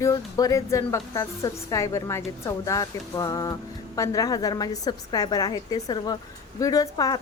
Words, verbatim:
Video बरेच जण बघतात. सबस्क्रायबर माझे चौदा ते पंधरा हजार माझे सबस्क्रायबर आहेत, ते सर्व व्हिडिओज पाहतात.